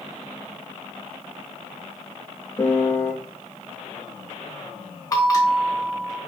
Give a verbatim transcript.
(no speech)